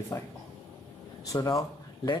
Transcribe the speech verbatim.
So now let